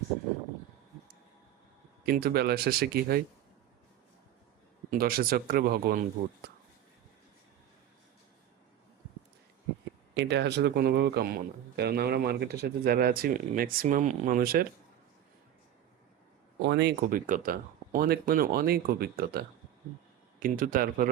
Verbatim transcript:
কিন্তু বেলা শেষে কি হয়? দশে চক্রে ভগবান ভূত। এটা আসলে কোনোভাবে কাম্য না, কারণ আমরা মার্কেটের সাথে যারা আছি ম্যাক্সিমাম মানুষের অনেক অভিজ্ঞতা, অনেক মানে অনেক অভিজ্ঞতা, কিন্তু তারপর